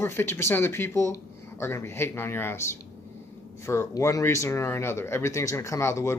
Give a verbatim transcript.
over fifty percent of the people are going to be hating on your ass for one reason or another. Everything's going to come out of the woodwork.